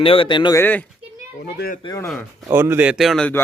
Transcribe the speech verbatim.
ਕਿੰਨੇ ਹੋ ਗਏ? ਤਿੰਨ ਹੋ ਗਏ। ਉਹਨੂੰ ਦੇ ਦਿੱਤੇ ਹੁਣ ਉਹਨੂੰ ਦੇ ਦਿੱਤੇ ਹੁਣ